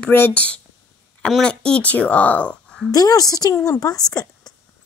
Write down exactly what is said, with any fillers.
bridge. I'm gonna eat you all. They are sitting in a basket.